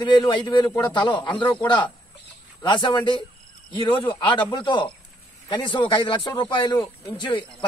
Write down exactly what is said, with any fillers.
వేలు ఐదు వేలు కూడా తలో అందరూ కూడా రాశామండి. ఈ రోజు ఆ డబ్బులతో కనీసం ఒక ఐదు లక్షల రూపాయలు నుంచి